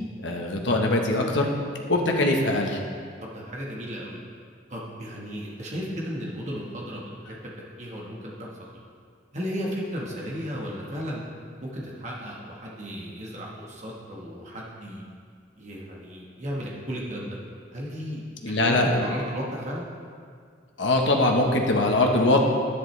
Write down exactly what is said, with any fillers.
آآ غطاء نباتي أكتر وبتكاليف أقل. طب ده حاجة جميلة أوي. طب يعني أنت شايف كده إن المدن الخضرا اللي أنت حضرتك بتحكيها واللي ممكن تحصل دي، هل هي فكرة مثالية والّا فعلًا ممكن تتحقق وحد يزرع فوق السطح وحد ي يعني يعمل كل الكلام ده؟ هل دي لا، ممكن تكون لأ. على أرض الواقع فعلًا؟ آه طبعًا ممكن تبقى على أرض الواقع.